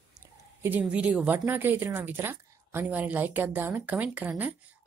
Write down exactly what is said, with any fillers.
ඉතින් වීඩියෝ එක වටිනා කියලා හිතෙනවා නම් විතරක් අනිවාර්යෙන් ලයික් එකක් දාන්න, කමෙන්ට් කරන්න.